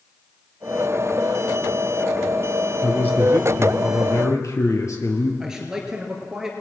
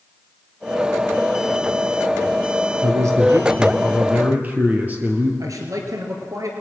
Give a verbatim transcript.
What is the victim of a very curious illu I should like to have a quiet